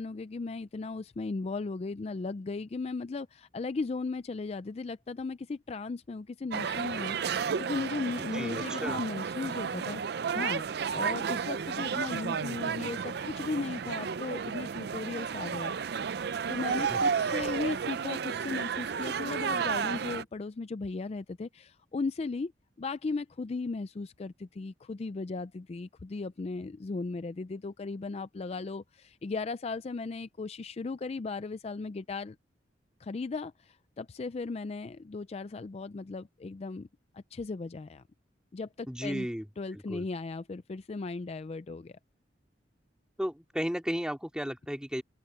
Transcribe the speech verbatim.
हो गया कि मैं इतना उसमें इन्वॉल्व हो गई, इतना लग गई कि मैं मतलब अलग ही ज़ोन में चले जाती थी। लगता था मैं किसी ट्रांस में हूँ, किसी नशे में हूँ, क्योंकि मुझे म्यू म्यूज़िक इतना महसूस होता था। हाँ, और उस वक़्त तो इतना यूट्यूब ये सब कुछ भी नहीं था, अब तो इतने ट्यूटोरियल्स आ गए हैं। तो मैंने खुद से ही सीखा, खुद से महसूस किया, थोड़ा बहुत गाइडेंस जो पड़ोस में जो भैया रहते थे, उनसे ली। बाकी मैं खुद ही महसूस करती थी, खुद ही बजाती थी, खुद ही अपने ज़ोन में रहती थी। तो करीबन आप लगा लो ग्यारह साल से मैंने एक कोशिश शुरू करी, बारहवें साल में गिटार खरीदा, तब से फिर मैंने दो चार साल बहुत मतलब एकदम अच्छे से बजाया। जब तक टेंथ जी, ट्वेल्थ बिल्कुल। नहीं आया, फिर फिर से माइंड डाइवर्ट हो गया। तो कहीं न कहीं आपको क्या लगता है कि कई